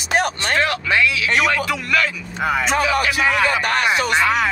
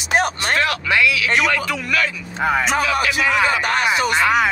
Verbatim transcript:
Step, man. Step, man. And you, you ain't do nothing. All right. Talk about you got the eye so sweet.